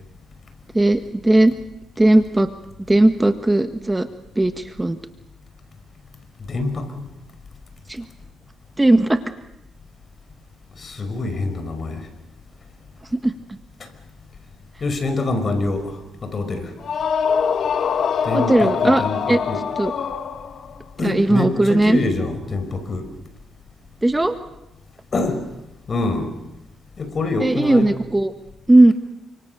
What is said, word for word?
で、で、電泊、電泊、ザ・ビーチフロント。電泊？電泊。すごい変な名前。よし、レンタカーも完了。あとホテル。ホテル、あ、え、ちょっと。いや、今送るね。めっちゃ綺麗じゃん、電泊。でしょ？うん。え、これよ。え、いいよね、ここ。うん。